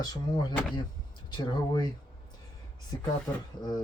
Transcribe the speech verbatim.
В нашому огляді черговий секатор